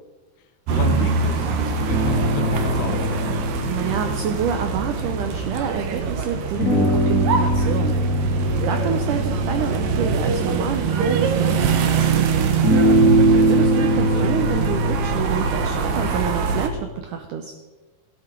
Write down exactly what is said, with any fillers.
Naja, zu hohe Erwartungen an schnelle Ergebnisse dienen die Optimization. Lagerungszeit wird kleiner empfehlen als normal. Würdest du empfehlen, wenn du Rückschläge nicht als Scheitern, sondern als Lernschritt betrachtest?